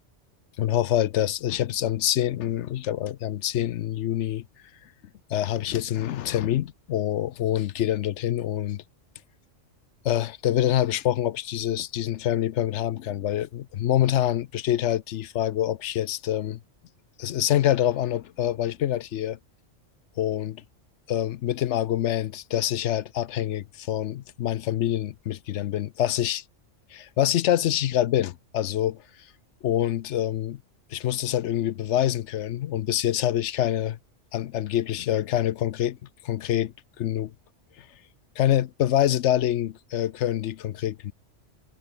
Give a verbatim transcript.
Und hoffe halt, dass, also ich habe jetzt am zehnten, ich glaube, am zehnten Juni äh, habe ich jetzt einen Termin o- und gehe dann dorthin und äh, da wird dann halt besprochen, ob ich dieses, diesen Family Permit haben kann, weil momentan besteht halt die Frage, ob ich jetzt, ähm, es, es hängt halt darauf an, ob, äh, weil ich bin halt hier und ähm, mit dem Argument, dass ich halt abhängig von meinen Familienmitgliedern bin, was ich, was ich tatsächlich gerade bin. Also, und ähm, ich muss das halt irgendwie beweisen können. Und bis jetzt habe ich keine, an, angeblich äh, keine konkret, konkret genug, keine Beweise darlegen äh, können, die konkret genug.